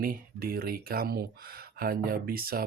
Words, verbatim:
nih diri kamu hanya bisa